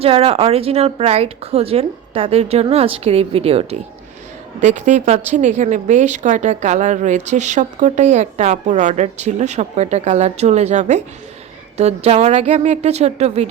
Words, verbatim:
যারা original pride খোঁজেন তাদের জন্য আজকের এই ভিডিওটি। দেখতেই পাচ্ছেন এখানে বেশ কয়টা কালার রয়েছে, সবকটাই একটা আপুর অর্ডার ছিল, সব কয়টা কালার চলে যাবে। তো যাওয়ার আগে আমি একটা ছোট্ট ভিডিও